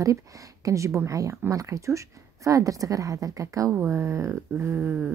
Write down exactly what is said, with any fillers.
المغرب كنجيبو معايا، ما لقيتوش فدرت غير هذا الكاكاو